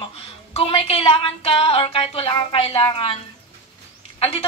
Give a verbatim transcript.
Kung may kailangan ka or kahit wala kang kailangan, andito